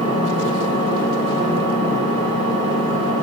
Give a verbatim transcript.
(no speech)